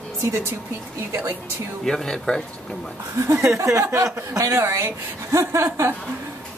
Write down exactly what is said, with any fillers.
See the two peak? You get like two... You haven't had practice? Never mind. I know, right?